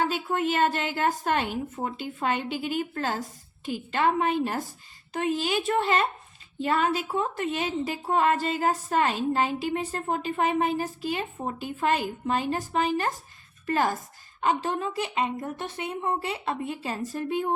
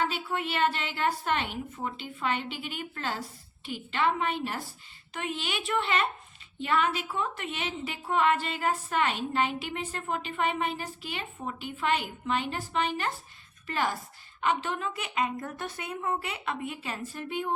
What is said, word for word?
देखो ये आ जाएगा sine forty five degree plus theta minus, तो ये जो है यहाँ देखो तो ये देखो आ जाएगा साइन नाइन्टी में से फोर्टी फाइव माइनस किए forty five minus minus plus, अब दोनों के एंगल तो सेम हो गए, अब ये कैंसिल भी हो